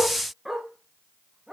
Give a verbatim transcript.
(no speech)